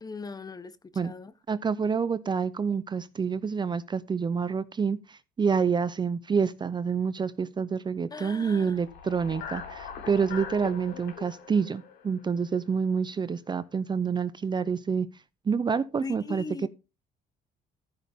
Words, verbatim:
No, no lo he Bueno, escuchado. acá fuera de Bogotá hay como un castillo que se llama el Castillo Marroquín y ahí hacen fiestas, hacen muchas fiestas de reggaetón y electrónica, pero es literalmente un castillo, entonces es muy, muy chévere. Estaba pensando en alquilar ese lugar porque me parece que Sí.